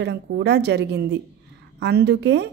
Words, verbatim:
కూడా జరిగింది. అందుకే